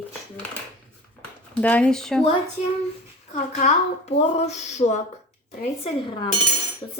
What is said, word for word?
Далі що? Потім какао-порошок тридцять грам.